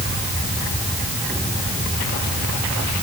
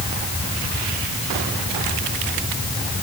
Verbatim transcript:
(no speech)